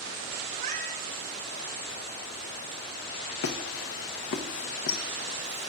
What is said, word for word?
(no speech)